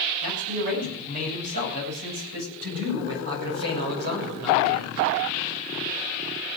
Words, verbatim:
That's the arrangement he made himself ever since this to-do with Aggrafeno Alexandrovna.